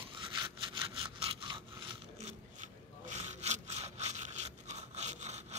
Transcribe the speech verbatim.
(no speech)